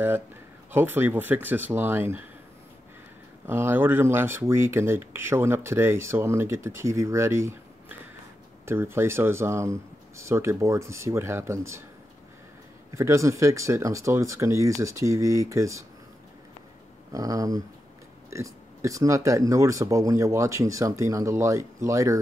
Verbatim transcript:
that hopefully will fix this line. Uh, I ordered them last week and they're showing up today, so I'm going to get the T V ready to replace those um, circuit boards and see what happens. If it doesn't fix it, I'm still just going to use this T V because um, it's, it's not that noticeable when you're watching something on the light lighter